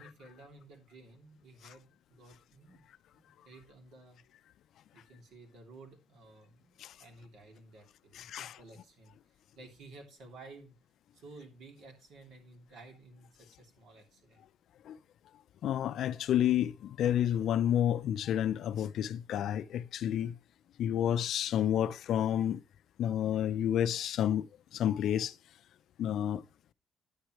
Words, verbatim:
We fell down in the drain. We had got you know hit on the, you can say, the road, uh, and he died in that you know simple accident. Like he have survived so big accident and he died in such a small accident. Uh, actually, there is one more incident about this guy. Actually, he was somewhat from uh, U S some someplace. Uh,